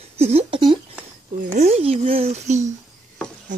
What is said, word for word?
Where are you, Ruffy?